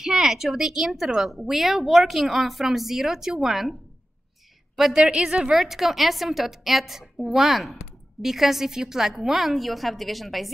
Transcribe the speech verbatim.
catch of the interval, we are working on from zero to one, but there is a vertical asymptote at one, because if you plug one, you'll have division by zero.